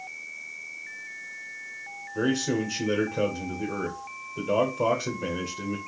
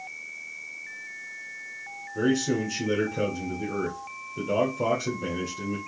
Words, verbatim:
Very soon she let her cubs into the earth. The dog Fox had vanished, and